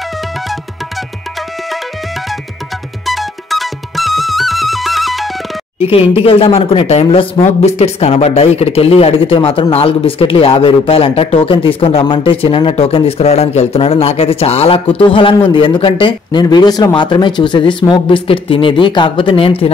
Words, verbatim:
ఇక ఇంటికి వెళ్దాం అనుకునే టైంలో స్మోక్ బిస్కెట్స్ కనబడ్డాయి. ఇక్కడికి వెళ్ళి అడిగితే మాత్రం నాలుగు బిస్కెట్లు యాభై రూపాయలంట. టోకెన్ తీసుకొని రమ్మంటే చిన్న టోకెన్ తీసుకురావడానికి వెళ్తున్నాడు. నాకైతే చాలా కుతూహలంగా ఉంది, ఎందుకంటే నేను వీడియోస్ లో మాత్రమే చూసేది స్మోక్ బిస్కెట్ తినేది, కాకపోతే నేను తిన